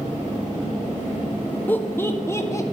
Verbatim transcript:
(no speech)